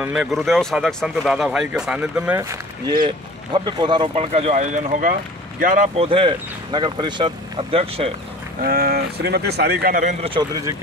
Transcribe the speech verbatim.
मैं गुरुदेव साधक संत दादा भाई के सानिध्य में ये भव्य पौधारोपण का जो आयोजन होगा, ग्यारह पौधे नगर परिषद अध्यक्ष श्रीमती सारिका नरेंद्र चौधरी जी